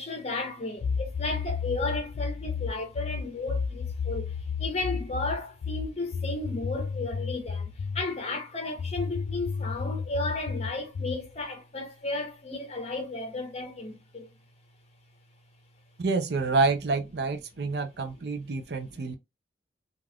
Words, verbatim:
Feel that way. It's like the air itself is lighter and more peaceful. Even birds seem to sing more clearly then. And that connection between sound, air, and life makes the atmosphere feel alive rather than empty. Yes, you're right. Like nights bring a complete different feel.